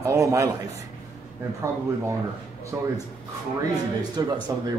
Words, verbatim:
all of my life, and probably longer. So it's crazy. They still got something. They